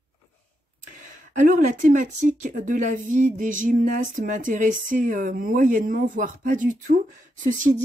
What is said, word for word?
Alors la thématique de la vie des gymnastes m'intéressait euh, moyennement, voire pas du tout. Ceci dit,